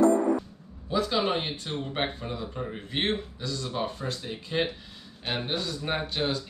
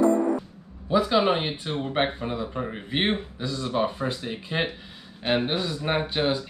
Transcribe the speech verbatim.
What's going on YouTube? We're back for another product review. This is about first aid kit, and this is not just